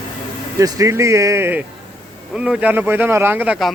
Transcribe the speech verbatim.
ਤੇ ਸਟੀਲੀ ਏ ਉਹਨੂੰ ਚੰਨ ਪੁੱਛਦਾ ਨਾ ਰੰਗ ਦਾ ਕੰਮ